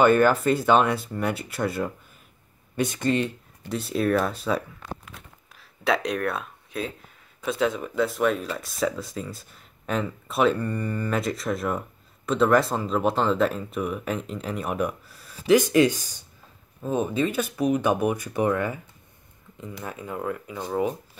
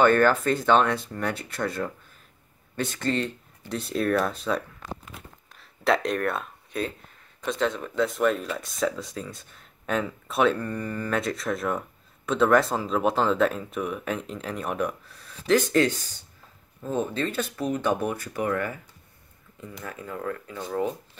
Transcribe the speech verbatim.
area face down as magic treasure. Basically this area is like that area, okay, because that's that's where you like set the things, and call it magic treasure. Put the rest on the bottom of the deck into any in any order. This is, oh, did we just pull double triple rare in uh, in a in a row?